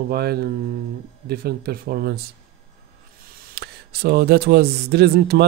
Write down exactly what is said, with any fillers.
mobile and different performance. So that was, there isn't much